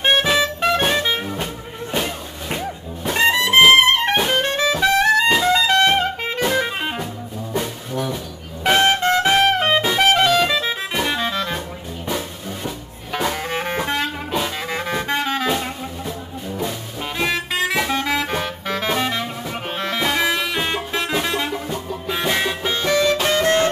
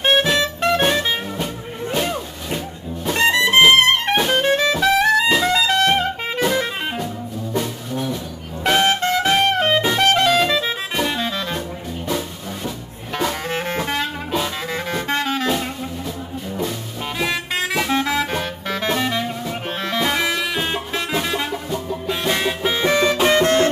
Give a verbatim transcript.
(no speech)